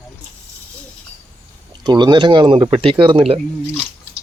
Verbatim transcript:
തുള്ളുന്നേരം കാണുന്നുണ്ട്, പെട്ടി കയറുന്നില്ല.